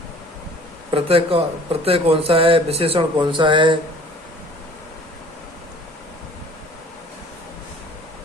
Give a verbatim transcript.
प्रत्यय प्रत्यय कौन सा है, विशेषण कौन सा है,